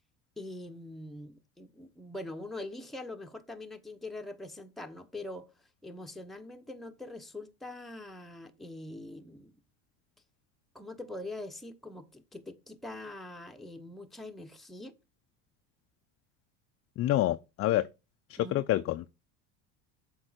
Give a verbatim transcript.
Y mm, y, bueno, uno elige a lo mejor también a quién quiere representar, ¿no? Pero emocionalmente no te resulta, eh, ¿cómo te podría decir? Como que, que te quita eh, mucha energía. No, a ver, yo creo que al contrario.